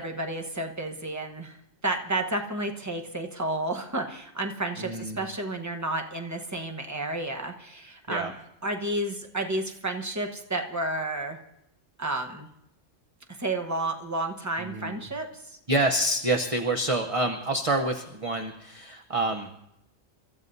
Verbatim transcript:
Everybody is so busy, and that, that definitely takes a toll on friendships, mm. especially when you're not in the same area. Yeah. Um, are these are these friendships that were, um, say, long long time mm. friendships? Yes, yes, they were. So um, I'll start with one. Um,